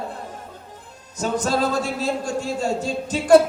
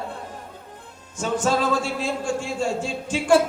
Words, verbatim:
संसारामध्ये नेमकं तेच आहे जे टिकत